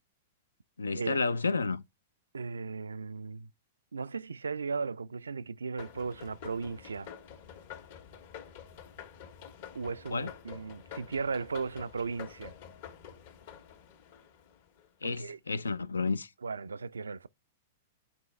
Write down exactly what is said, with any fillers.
¿Necesitas la Eh, opción o no? em, no sé si se ha llegado a la conclusión de que Tierra del Fuego es una provincia o es un, ¿Cuál? mm, si Tierra del Fuego es una provincia, Es, porque, es una provincia. bueno, entonces Tierra del Fuego.